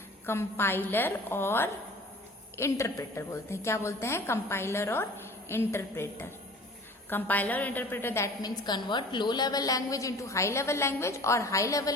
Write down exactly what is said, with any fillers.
Compiler और interpreter बोलते हैं। क्या बोलते हैं? कंपाइलर और इंटरप्रेटर। कंपाइलर और interpreter that means convert low level language into high level language और हाई लेवल